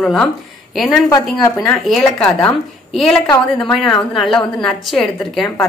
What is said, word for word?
சொல்லலாம். என்னன்னு பாத்தீங்க அப்படின்னா ஏலக்காய் தான். ஏலக்காய் வந்து இந்த மாதிரி நான் வந்து நல்லா வந்து நச்சு எடுத்திருக்கேன்.